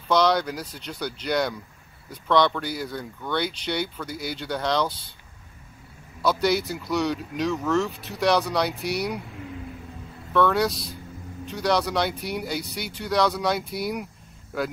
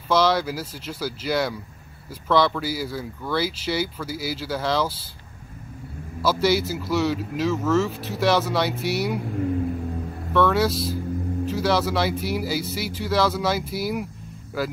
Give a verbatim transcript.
five, and this is just a gem. This property is in great shape for the age of the house. Updates include new roof, two thousand nineteen, furnace, two thousand nineteen, A C two thousand nineteen,